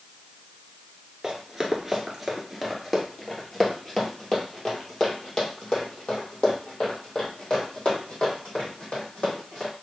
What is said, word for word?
(no speech)